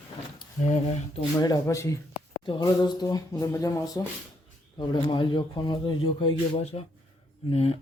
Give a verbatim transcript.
હે તો મળ્યા પછી તો હવે દોસ્તો બધા મજામાં હશો તો આપણે માલ જોખવાનો હતો જો ખાઈ ગયો પાછા અને